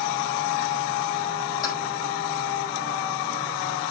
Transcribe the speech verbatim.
(no speech)